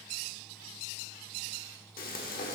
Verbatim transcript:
(no speech)